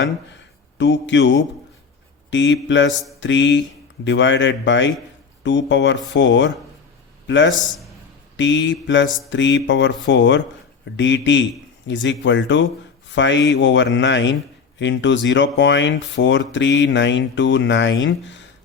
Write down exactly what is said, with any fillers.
two cube t plus three divided by two power four plus t plus three power four dt is equal to five over nine into zero point four three nine two nine